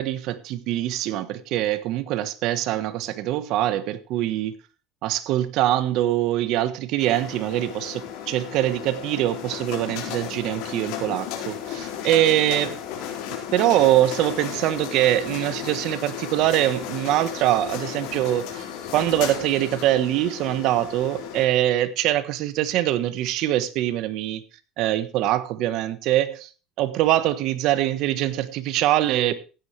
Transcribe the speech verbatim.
Rifattibilissima, perché comunque la spesa è una cosa che devo fare, per cui ascoltando gli altri clienti magari posso cercare di capire o posso provare a interagire anch'io in polacco. Ehm, però stavo pensando che in una situazione particolare u un'altra, ad esempio quando vado a tagliare i capelli, sono andato e c'era questa situazione dove non riuscivo a esprimermi, ehm, in polacco ovviamente. Ho provato a utilizzare l'intelligenza artificiale